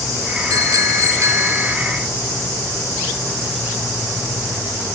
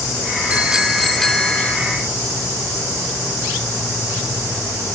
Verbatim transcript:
(no speech)